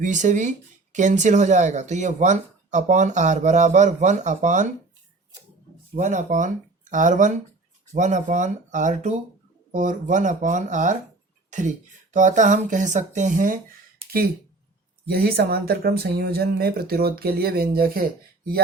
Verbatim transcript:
v से v cancel हो जाएगा, तो ये वन अपॉन आर बराबर one upon one upon are one, one upon are to और वन अपॉन आर थ्री। तो अतः हम कह सकते हैं कि यही समांतर क्रम संयोजन में प्रतिरोध के लिए व्यंजक है। या